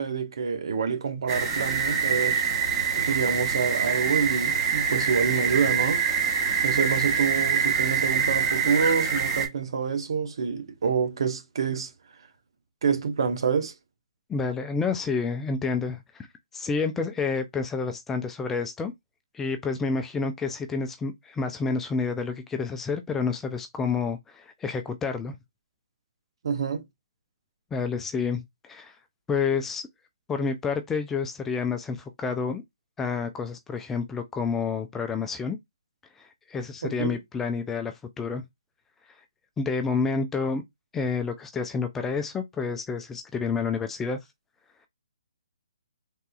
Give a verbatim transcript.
de que igual y comparar planes, a ver si llegamos a algo y, y pues igual y me ayuda, ¿no? No sé, no sé tú si tienes algún plan a futuro, si nunca has pensado eso, si, o qué es, qué es, qué es tu plan, ¿sabes? Vale, no, sí, entiendo. Sí, empe- he pensado bastante sobre esto y pues me imagino que sí tienes m- más o menos una idea de lo que quieres hacer, pero no sabes cómo ejecutarlo. Ujú. Vale, sí. Pues por mi parte yo estaría más enfocado a cosas, por ejemplo, como programación. Ese Ok, sería mi plan ideal a futuro. De momento, eh, lo que estoy haciendo para eso, pues es inscribirme a la universidad.